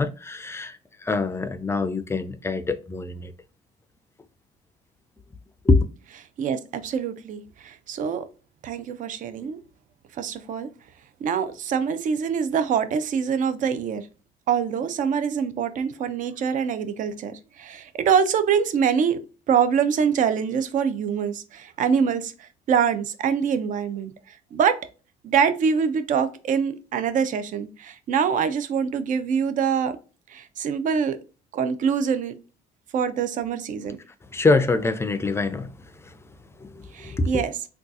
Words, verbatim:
Uh, now you can add more in it. Yes, absolutely. So, thank you for sharing, first of all. Now, summer season is the hottest season of the year. Although summer is important for nature and agriculture, it also brings many problems and challenges for humans, animals, plants, and the environment. But that we will be talk in another session. Now, I just want to give you the simple conclusion for the summer season. Sure, sure, definitely. Why not? Yes.